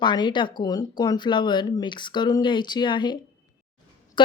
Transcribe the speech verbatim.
पाणी टाकून cornflour mix करून घ्यायची आहे।